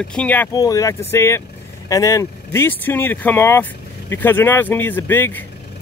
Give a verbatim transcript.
The king apple, they like to say it. And then these two need to come off because they're not going to be as big